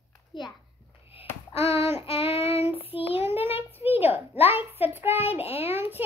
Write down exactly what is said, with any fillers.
Yeah. Um, and see you in the next video. Like, subscribe, and share.